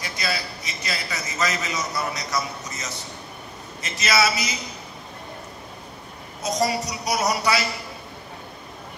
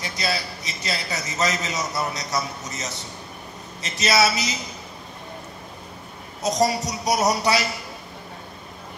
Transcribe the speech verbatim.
এতিয়া এতিয়া এটা ৰিভাইভেলৰ কাৰণে কাম কৰি আছো এতিয়া আমি অসম ফুটবল সন্থাই